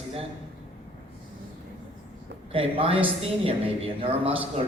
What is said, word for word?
See that? Okay, myasthenia maybe, a neuromuscular